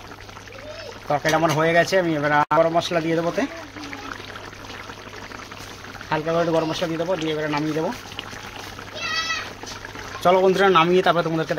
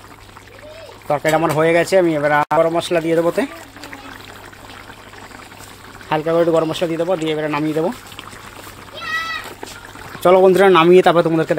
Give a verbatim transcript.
তরকারি আমার হয়ে গেছে। আমি এবার গরম মশলা দিয়ে দেবো, তে হালকা করে একটু গরম মশলা দিয়ে দেবো, দিয়ে এবারে নামিয়ে দেবো। চলো বন্ধুরা নামিয়ে তারপরে তোমাদেরকে